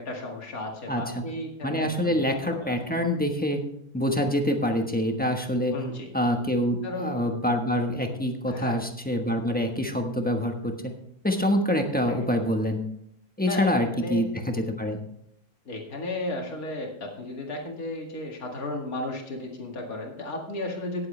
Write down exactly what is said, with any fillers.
একটা সমস্যা আছে বা আচ্ছা। এই মানে ধরনের আসলে লেখার প্যাটার্ন দেখে বোঝা যেতে পারে যে এটা আসলে উম জি। আ কেউ কারণ আ বারবার একই কথা হ্যাঁ। আসছে, বারবার একই শব্দ ব্যবহার করছে। বেশ চমৎকার একটা হ্যাঁ। উপায় বললেন। হ্যাঁ, এছাড়া আর কি, এখানে কি দেখা যেতে পারে? এখানে আসলে আপনি যদি দেখেন যে এই যে সাধারণ মানুষ যদি চিন্তা করেন যে আপনি আসলে যদি